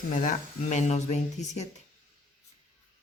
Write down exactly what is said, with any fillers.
me da menos veintisiete.